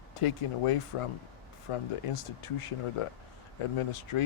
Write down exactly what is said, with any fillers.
taking away from from the institution or the administration.